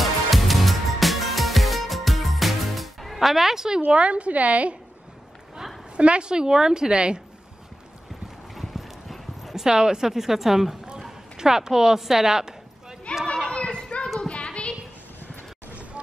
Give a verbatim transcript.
I'm actually warm today. I'm actually warm today. So Sophie's got some trap pole set up.